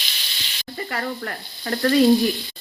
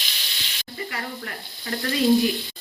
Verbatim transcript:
கருவேப்பிலை, அடுத்தது இஞ்சி,